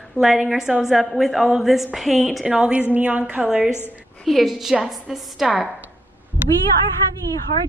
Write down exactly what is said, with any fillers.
lighting ourselves up with all of this paint and all these neon colors. Here's just the start. We are having a hard